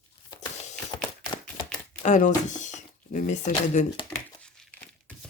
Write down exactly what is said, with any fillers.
Allons-y, le message à donner.